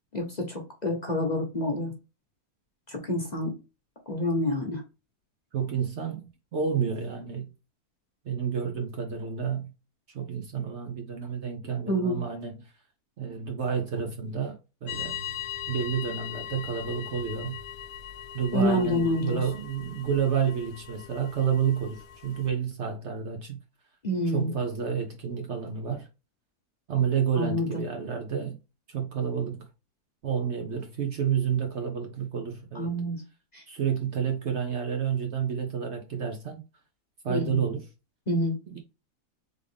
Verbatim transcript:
Yoksa çok, eee, kalabalık mı oluyor? Çok insan oluyor mu yani? Çok insan olmuyor yani. Benim gördüğüm kadarıyla çok insan olan bir döneme denk Hı gelmedim hı. ama hani e, Dubai tarafında böyle belli dönemlerde kalabalık oluyor. Dönem Dubai'nin dönem diyorsun. Global Village mesela kalabalık olur. Çünkü belli saatlerde açık. Çok Hımm. fazla etkinlik alanı var. Ama Legoland gibi Anladım. yerlerde çok kalabalık olmayabilir. Future Müziği'nde kalabalıklık olur. Evet. Anladım. Sürekli talep gören yerlere önceden bilet alarak gidersen Hı hı. faydalı olur. Hı hı.